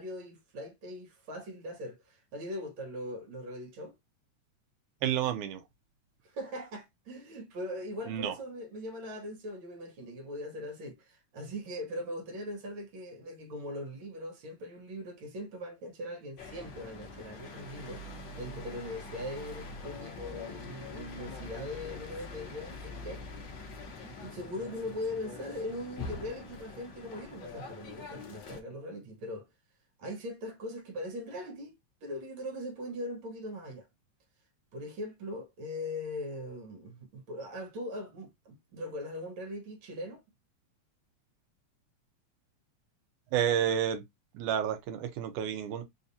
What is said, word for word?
y flight y fácil de hacer. ¿A ti te gustan los, los reality shows? En lo más mínimo. Pero igual no. Por eso me, me llama la atención. Yo me imaginé que podía ser así. Así que, pero me gustaría pensar de que, de que como los libros, siempre hay un libro que siempre va a enganchar a alguien, siempre va a enganchar a alguien. Dentro de la universidad de la universidad de seguro que uno puede pensar en un reality para gente como yo, me cargan los reality, pero hay ciertas cosas que parecen reality, pero yo creo que se pueden llevar un poquito más allá. Por ejemplo, eh, ¿tú recuerdas algún reality chileno? Eh, la verdad es que, no, es que nunca vi ninguno.